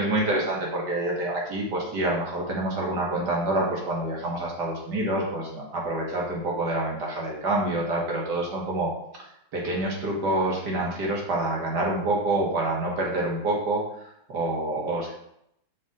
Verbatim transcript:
Es muy interesante porque ya te aquí, pues sí, a lo mejor tenemos alguna cuenta en dólar, pues cuando viajamos a Estados Unidos, pues aprovecharte un poco de la ventaja del cambio, tal, pero todos son como pequeños trucos financieros para ganar un poco o para no perder un poco, o, o